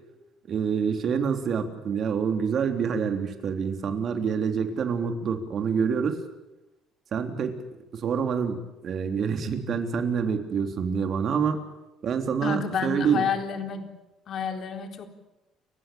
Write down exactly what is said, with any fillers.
Ee, şey nasıl yaptın ya? O güzel bir hayalmiş tabii. İnsanlar gelecekten umutlu. Onu görüyoruz. Sen pek sormadın e, gelecekten sen ne bekliyorsun diye bana ama ben sana Kanka ben söyleyeyim. hayallerime hayallerime çok